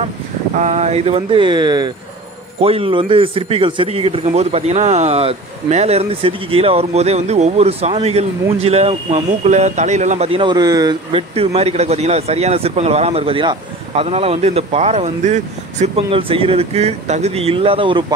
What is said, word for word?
இது வந்து கோயில் வந்து சிற்பிகள் செதுக்கிக்கிட்டு இருக்கும்போது பார்த்தீங்கன்னா மேலே இருந்து செதுக்கி கீழே வரும்போதே வந்து ஒவ்வொரு சாமிகள் மூஞ்சில மூக்கில் தலையிலெல்லாம் பார்த்தீங்கன்னா ஒரு வெட்டு மாதிரி கிடக்கு பார்த்தீங்களா, சரியான சிற்பங்கள் வராமல் இருக்கு பார்த்தீங்களா. அதனால வந்து இந்த பாறை வந்து சிற்பங்கள் செய்யறதுக்கு தகுதி இல்லாத ஒரு